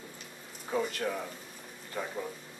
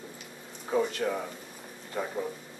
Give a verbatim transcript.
Coach, uh, you talked about